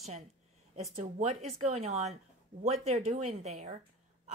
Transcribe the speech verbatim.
as to what is going on, what they're doing there.